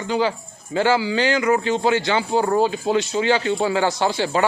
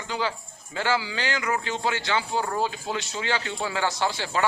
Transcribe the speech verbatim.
दूंगा। मेरा main road के ऊपर ही जमपुर रोड पुलिस शोरिया के ऊपर मेरा सबसे बड़ा